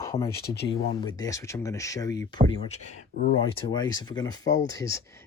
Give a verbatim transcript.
homage to G one with this, which I'm going to show you pretty much right away. So if we're going to fold his